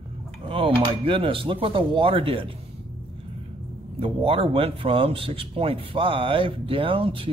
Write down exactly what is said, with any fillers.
Oh my goodness, look what the water did. The water went from six point five down to